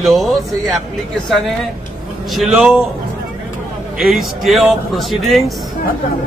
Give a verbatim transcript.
সেই অ্যাপ্লিকেশনে ছিল এই স্টে অফ প্রসিডিংস